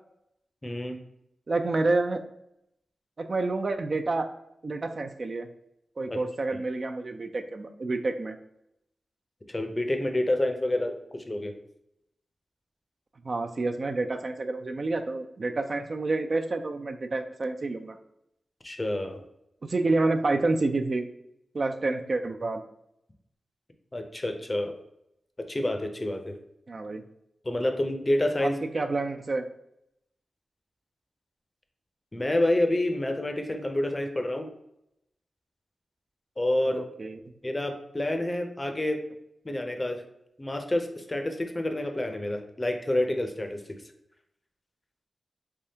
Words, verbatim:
हम्म। Like मेरे like मैं लूंगा डेटा डेटा साइंस के लिए कोई कोर्स अगर अच्छा। मिल गया मुझे बीटेक के बीटेक में। अच्छा, बीटेक में डेटा साइंस वगैरह कुछ लोगे? हाँ सीएस में डेटा साइंस अगर मुझे मिल गया तो डेटा साइंस में मुझे इंटरेस्ट है तो मैं डेटा साइंस ही लूंगा। अच्छा। उसी के लिए मैंने पाइथन सीखी थी क्लास टेंथ के बाद। अच्छा अच्छा, अच्छी बात है अच्छी बात है। हाँ भाई। तो मतलब तुम डेटा साइंस। आपके क्या प्लान है? मैं भाई अभी मैथमेटिक्स एंड कंप्यूटर साइंस पढ़ रहा हूँ। और ओके। मेरा प्लान है आगे में जाने का, मास्टर्स स्टैटिस्टिक्स में करने का प्लान है मेरा, लाइक थ्योरेटिकल स्टैटिस्टिक्स।